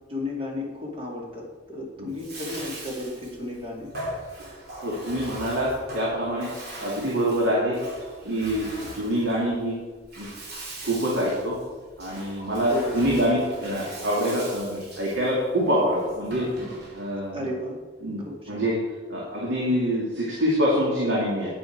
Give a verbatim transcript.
जुने गाणे खूप आवडतात. तर तुम्ही कधी ऐकता ते जुने गाणे? हो, तुम्ही म्हणालात त्याप्रमाणे अगदी बरोबर आहे की जुनी गाणी ही खूपच ऐकतो आणि मला जुनी गाणी आवडायला ऐकायला खूप आवडतं. म्हणजे अरे वा, म्हणजे अगदी सिक्स्टीज पासूनची गाणी मी